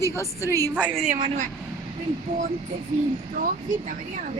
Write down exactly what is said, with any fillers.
di costruire, poi vediamo Emanuele, il ponte finto, finta, vediamo.